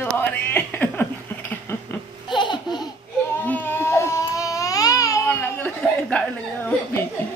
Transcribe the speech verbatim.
Sorry. Lagi lagi